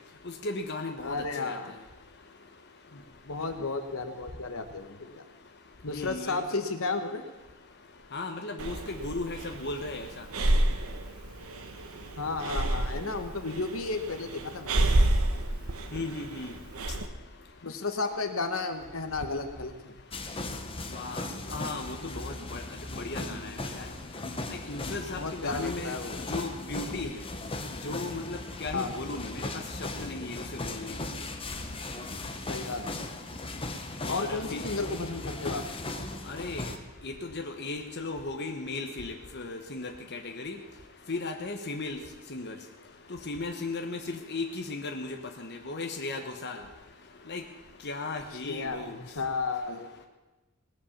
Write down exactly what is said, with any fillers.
उसके भी गाने बहुत अच्छे आते हैं, बहुत बहुत गाने बहुत प्यारे आते हैं उनके यार। नुसरत साहब से सिखाया उन्होंने। हाँ मतलब वो उसके गुरु है, सब बोल रहे हैं ऐसा। हाँ हाँ हाँ है ना, उनका वीडियो भी एक पहले देखा था। हम्म हम्म हम्म नुसरत साहब का एक गाना कहना गलत गलत है। हाँ वो तो बहुत बढ़िया गाना है यार। नुसरत साहब के गाने में जो ब्यूटी है, जो मतलब क्या ही बोलूँ, मेरे पास शब्द नहीं है उसे बोलने की। और कौन सी सिंगर को पसंद करते हो आप? अरे ये तो चलो ये चलो हो गई मेल फिलिप सिंगर की कैटेगरी। फिर आते हैं फीमेल सिंगर्स। तो फीमेल सिंगर में सिर्फ एक ही सिंगर मुझे पसंद है, वो है श्रेया घोषाल। लाइक क्या ही